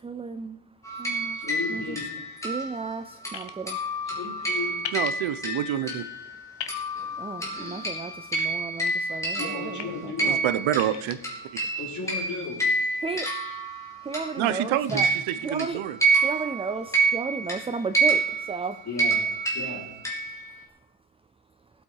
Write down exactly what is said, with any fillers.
Helen. I'm just eating ass. No, I'm kidding. No, seriously, what you want to do? Oh, nothing. I just ignore him. I'm just like, okay. That's by the better option. What you want to do? He, he already no, knows she told that, you. She said she couldn't ignore it. He already knows. He already knows that I'm a jerk, so. Yeah, yeah.